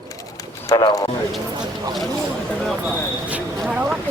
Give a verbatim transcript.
Salam.